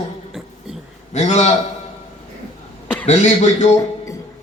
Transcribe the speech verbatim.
നിങ്ങൾ ഡൽഹി പോയിക്കോ,